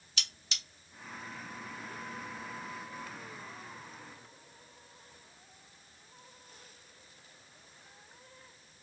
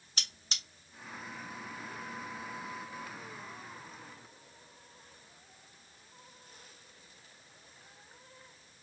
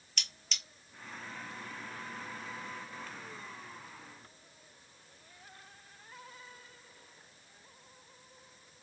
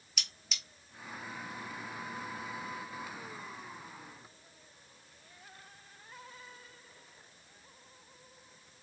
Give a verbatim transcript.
(no speech)